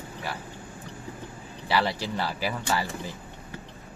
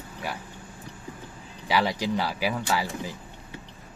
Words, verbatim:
Rồi, trả lời Trinh là kéo hắn tay luôn đi.